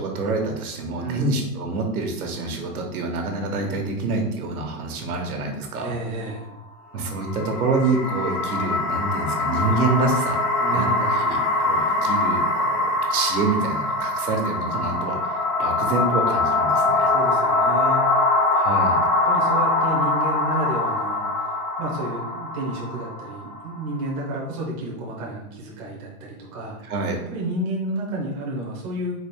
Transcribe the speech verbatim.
を取られたとしても、手に職を持っている人たちの仕事っていうのはなかなか代替できないっていうような話もあるじゃないですえか。えええ。そういったところにこう生きる、なんていうんですか、人間らしさであったり、こう生きる知恵みたいなのが隠されてるのかなとは漠然とは感じるんですね。そうですよね。やはっぱりそうやって人間ならではの、まあ、そういう手に職だったり、人間だからこそできる細かな気遣いだったりとか、やっい。はい。ぱり人間の中にあるのはそういう